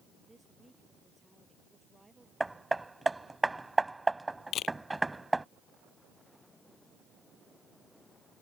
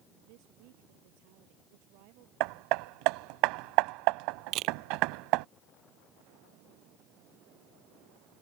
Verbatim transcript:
This weakened brutality, which rivaled...